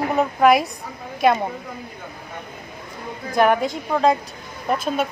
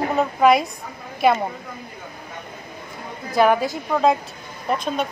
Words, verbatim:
গুলোর প্রাইস কেমন। যারা দেশি প্রোডাক্ট পছন্দ